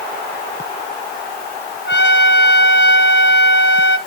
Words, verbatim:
(no speech)